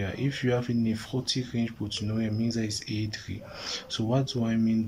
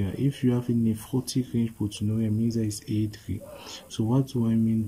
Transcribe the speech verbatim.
If you have a nephrotic range proteinuria, it means that it's A three. So what do I mean